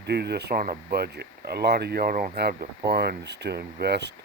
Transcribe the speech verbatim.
do this on a budget. A lot of y'all don't have the funds to invest